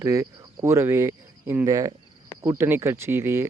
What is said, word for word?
என்று கூறவே இந்த கூட்டணி கட்சியிலேயே